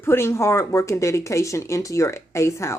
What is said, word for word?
putting hard work and dedication into your eighth house.